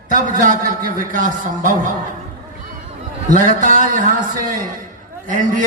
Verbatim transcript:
तब जाकर के विकास संभव है। लगातार यहाँ से एनडीए